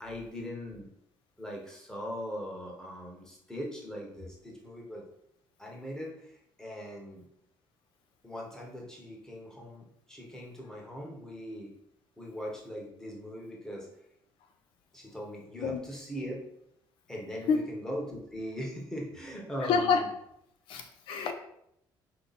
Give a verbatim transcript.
I didn't like saw um, Stitch, like the Stitch movie, but animated. And one time that she came home, she came to my home. We we watched like this movie because she told me you have to see it, and then we can go to the um,